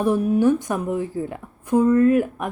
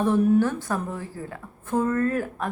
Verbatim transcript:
അതൊന്നും സംഭവിക്കില്ല. ഫുൾ